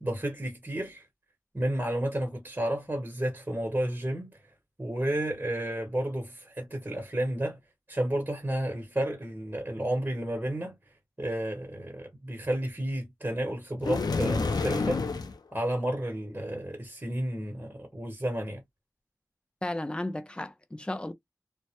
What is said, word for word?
ضافت لي كتير من معلومات انا ما كنتش اعرفها، بالذات في موضوع الجيم، وبرضه في حتة الافلام ده، عشان برضه احنا الفرق ال- العمري اللي ما بيننا آه، بيخلي فيه تناول خبرات آه، مختلفة على مر ال- السنين آه، والزمن يعني. فعلا عندك حق، إن شاء الله.